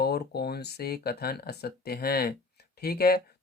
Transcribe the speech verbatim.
और कौन से कथन असत्य हैं। ठीक है,